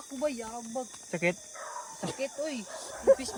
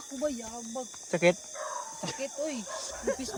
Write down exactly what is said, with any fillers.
Kubayabag. Sakit? Sakit, oy.